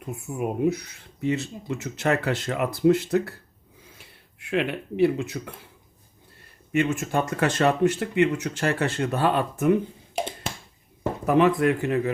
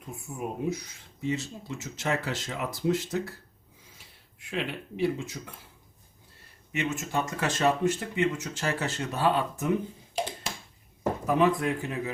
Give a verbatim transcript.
tuzsuz olmuş. Bir buçuk çay kaşığı atmıştık. Şöyle bir buçuk bir buçuk tatlı kaşığı atmıştık. Bir buçuk çay kaşığı daha attım. Damak zevkine göre